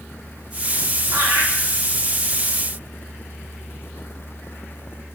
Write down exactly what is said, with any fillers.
(no speech)